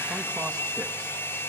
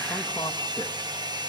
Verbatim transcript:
uncrossed stitch.